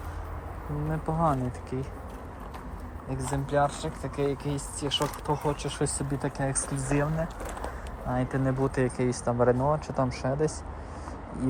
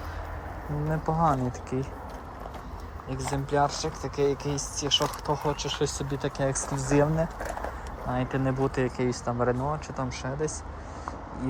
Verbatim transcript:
Непоганий такий екземплярчик, такий якийсь, якщо хто хоче щось собі таке ексклюзивне, знаєте, не бути якийсь там Рено чи там ще десь. І